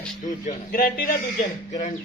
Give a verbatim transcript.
ਦੂਜਣ guarantee the ਦੂਜਣ guarantee